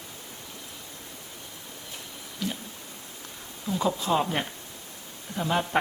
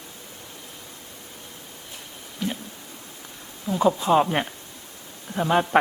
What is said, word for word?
ตรงขอบๆเนี่ยสามารถปัด